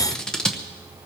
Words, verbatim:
(no speech)